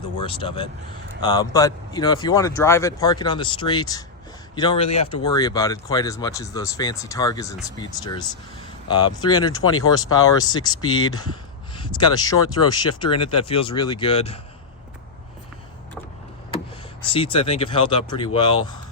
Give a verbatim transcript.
the worst of it. Uh, but, you know, if you want to drive it, park it on the street, you don't really have to worry about it quite as much as those fancy Targas and Speedsters. Um, three hundred twenty horsepower, six speed. It's got a short throw shifter in it that feels really good. Seats, I think, have held up pretty well.